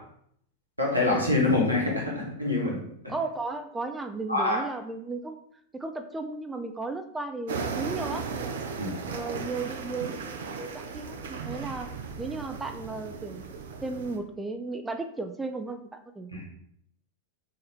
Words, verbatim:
Có thể loại xê lô mà như mình. Ô có có nhà mình giống như là mình mình không mình không tập trung nhưng mà mình có lướt qua thì thấy nhiều lắm. Ừm. Ờ, nhiều nhiều nhiều dạng phim lắm. Mình thấy là nếu như mà bạn mà kiểu thêm một cái bạn thích kiểu siêu anh hùng không thì bạn có thể